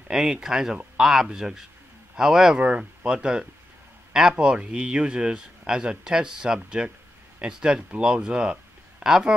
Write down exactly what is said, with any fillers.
any kinds of objects. However, but the apple he uses as a test subject instead blows up. After